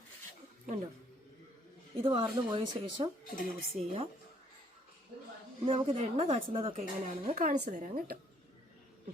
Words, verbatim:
കണ്ടോ, ഇത് വാർന്നു പോയ ശേഷം ഇത് യൂസ് ചെയ്യുക. ഇനി നമുക്കിത് എണ്ണ കാച്ചുന്നതൊക്കെ എങ്ങനെയാണെന്ന് കാണിച്ചു തരാം കേട്ടോ.